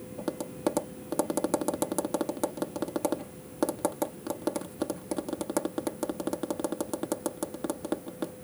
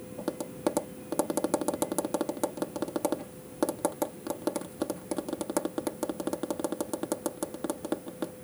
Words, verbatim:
(no speech)